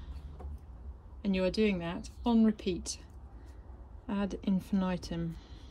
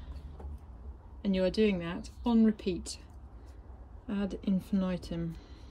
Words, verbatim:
And you are doing that on repeat ad infinitum.